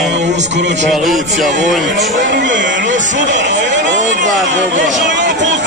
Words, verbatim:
Koalicija Vojnić. Odmah, odmah.